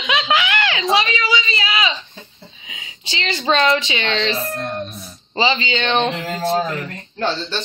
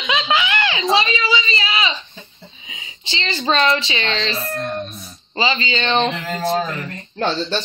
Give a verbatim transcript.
I love you, Olivia. Cheers, bro. Cheers. Uh, uh, uh, uh. Love you. No, that's